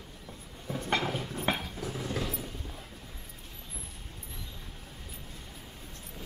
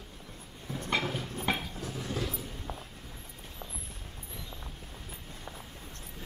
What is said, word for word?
(no speech)